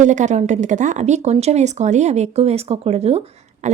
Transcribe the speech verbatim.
జీలకర్ర ఉంటుంది కదా, అవి కొంచెం వేసుకోవాలి, అవి ఎక్కువ వేసుకోకూడదు.